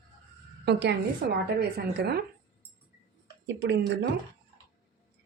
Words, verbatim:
Okay అండి, so water వేసాను కదా. ఇప్పుడు ఇందులో